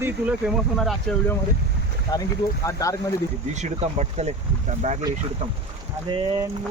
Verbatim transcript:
तुला फेमस होणार आजच्या व्हिडिओमध्ये, कारण की तू आ डार्क मध्ये दिसते शिडतम बटकले बॅगले शिडतम आणि